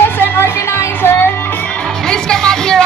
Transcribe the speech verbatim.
And organizer, please come up here.